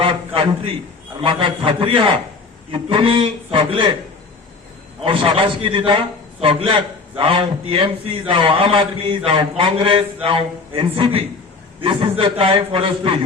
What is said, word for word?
Country म्हाका खात्री आहा की तुमी सगळे हांव शाबासकी दिता सगळ्याक जावं टीएमसी जावं आम आदमी जावं काँग्रेस जावं NCP. This is the time for us to